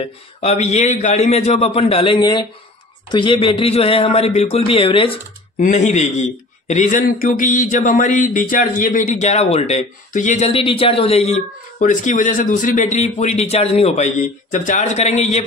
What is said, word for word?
अब ये गाड़ी में जब अपन डालेंगे तो ये बैटरी जो है हमारी बिल्कुल भी एवरेज नहीं देगी। रीजन क्योंकि जब हमारी डिस्चार्ज, ये बैटरी ग्यारह वोल्ट है तो ये जल्दी डिस्चार्ज हो जाएगी और इसकी वजह से दूसरी बैटरी पूरी डिस्चार्ज नहीं हो पाएगी। जब चार्ज करेंगे ये